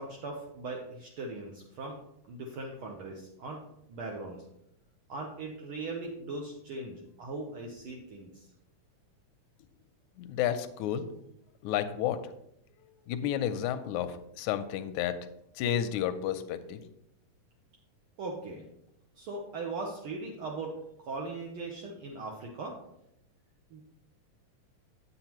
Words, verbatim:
stuff by historians from different countries and backgrounds, and it really does change how I see things. That's cool. Like what? Give me an example of something that changed your perspective. Okay, so I was reading about colonization in Africa.